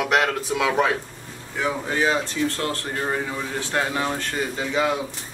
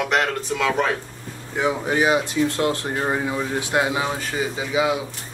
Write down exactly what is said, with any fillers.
Battler to my right. Yo, Eddie out, Team Sosa, you already know what it is, Staten Island shit, Delgado.